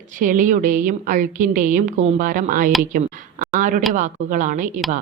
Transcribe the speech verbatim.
ചെളിയുടെയും അഴുക്കിൻ്റെയും കൂമ്പാരം ആയിരിക്കും. ആരുടെ വാക്കുകളാണ് ഇവ?